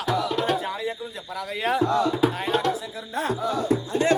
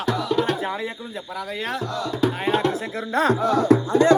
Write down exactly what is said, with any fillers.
జానయ్యకుడు చెప్పరాదయ్యా ఆయన శంకరుండా అదే